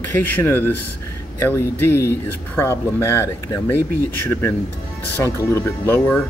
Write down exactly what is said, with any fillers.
location of this L E D is problematic. Now maybe it should have been sunk a little bit lower